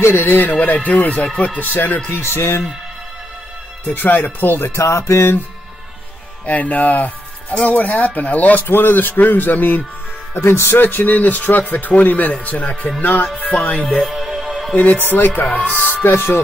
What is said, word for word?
get it in, and what I do is I put the centerpiece in to try to pull the top in, and uh, I don't know what happened. I lost one of the screws. I mean, I've been searching in this truck for twenty minutes, and I cannot find it. And it's like a special